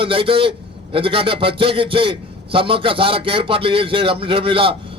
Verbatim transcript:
అయితే ఎందుకంటే ప్రత్యేకించి సమ్మక్క సారక్క ఏర్పాట్లు చేసే అంశం మీద